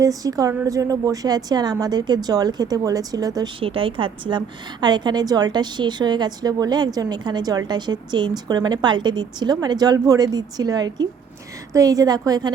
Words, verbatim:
Registry করানোর জন্য বসে আছি আর আমাদেরকে জল খেতে বলেছিল, তো সেটাই খাচ্ছিলাম। আর এখানে জলটা শেষ হয়ে গেছিলো বলে একজন এখানে জলটা এসে চেঞ্জ করে মানে পাল্টে দিচ্ছিল, মানে জল ভরে দিচ্ছিল আর কি। তো এই যে দেখো এখানে